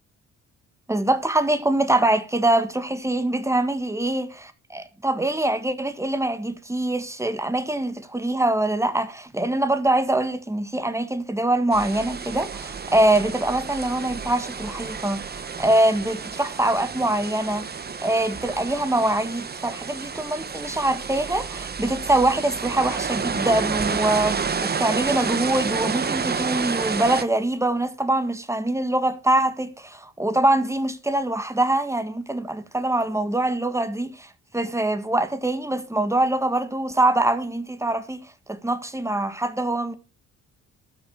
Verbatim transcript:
بالظبط، حد يكون متابعك كده، بتروحي فين، بتعملي ايه. طب ايه اللي يعجبك، ايه اللي ما يعجبكيش، الاماكن اللي تدخليها ولا لا. لان انا برضو عايزه اقول لك ان في اماكن في دول معينه كده آه بتبقى مثلا اللي هو ما ينفعش تروحيها، آه بتتروح في اوقات معينه، آه بتبقى ليها مواعيد. فالحاجات دي طول ما انت مش عارفاها بتتسوحي تسويحه وحشه جدا و... وبتعملي مجهود وممكن تتوهي، والبلد غريبه وناس طبعا مش فاهمين اللغه بتاعتك. وطبعا دي مشكله لوحدها، يعني ممكن نبقى نتكلم على موضوع اللغه دي في, في, في وقت تاني. بس موضوع اللغة برضو صعب قوي ان انتي تعرفي تتناقشي مع حد هو